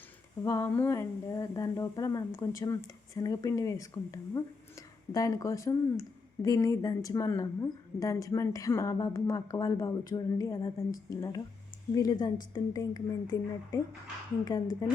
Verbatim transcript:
వాము అండ్ దాని లోపల మనం కొంచెం శనగపిండి వేసుకుంటాము. దానికోసం దీన్ని దంచమన్నాము. దంచమంటే మా బాబు మా అక్క వాళ్ళ బాబు చూడండి ఎలా దంచుతున్నారో. వీళ్ళు దంచుతుంటే ఇంకా మేము తిన్నట్టే. ఇంకా అందుకని